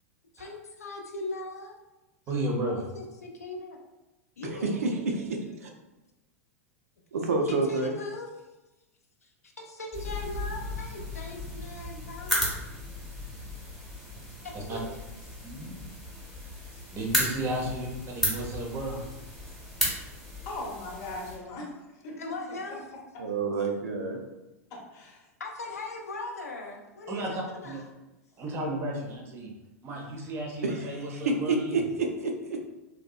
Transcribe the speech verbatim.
Oh yeah, bro. What's up, Shorty? That's not. Did you see how she think what's up, bro? Oh my God, Javon. It was him? Oh my God. I said, hey, brother. I'm not talking. I'm talking about you, Auntie. Mike, you see how she would say what's up, brother?